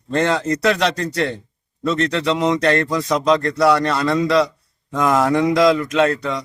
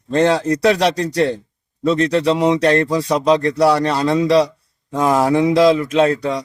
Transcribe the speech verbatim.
इतर जातींचे लोक इथं जमवून त्याही पण सहभाग घेतला आणि आनंद आनंद लुटला इथं.